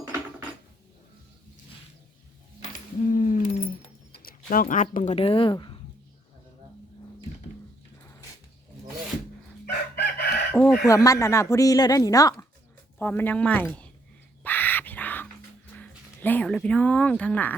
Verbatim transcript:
อืมลองอัดเบิ่งก็เด้อโอ้เผื่อมัดน่ะนะพอดีเลยได้นี่เนาะพอมันยังใหม่ป้าพี่น้องแล้วเลยพี่น้องทางหน้า